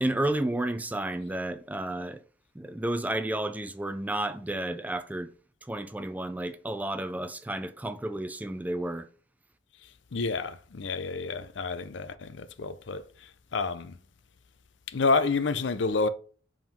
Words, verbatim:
an early warning sign that uh, those ideologies were not dead after twenty twenty-one, like a lot of us kind of comfortably assumed they were. Yeah, yeah, yeah, yeah. I think that I think that's well put. Um, no, you mentioned like the low